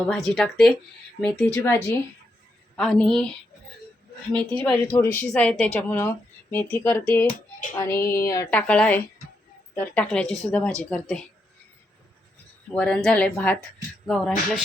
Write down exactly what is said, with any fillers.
भाजी टाकते, मेथीची भाजी. आणि मेथीची भाजी थोडीशीच आहे त्याच्यामुळं मेथी करते आणि टाकळा आहे तर टाकळ्याची सुद्धा भाजी करते. वरण झालं आहे, भात गौरांशला